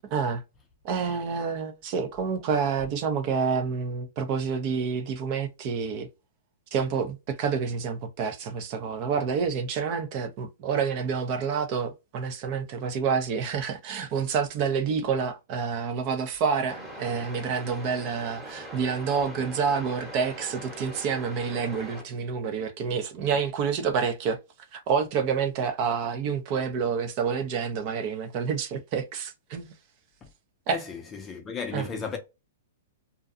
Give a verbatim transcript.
Eh, ehm, sì, comunque diciamo che, mhmm, a proposito di di fumetti, sia un po' peccato che si sia un po' persa questa cosa. Guarda, io sinceramente, mhmm, ora che ne abbiamo parlato, onestamente quasi quasi un salto dall'edicola, ehm, lo vado a fare e mi prendo un bel eh, Dylan Dog, Zagor, Tex, tutti insieme e me li leggo gli ultimi numeri perché mi mi ha incuriosito parecchio. Oltre ovviamente a Young Pueblo che stavo leggendo, magari mi metto a leggere Tex. Eh Eh, sì, sì, sì, magari mi eh. fai sapere.